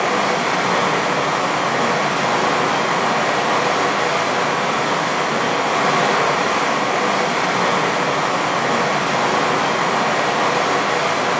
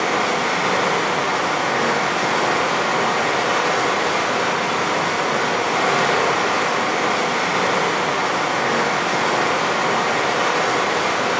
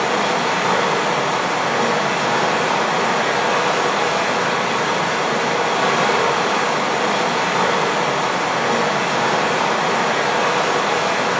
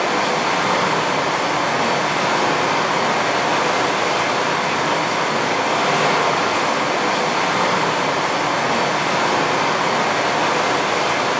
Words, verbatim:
(no speech)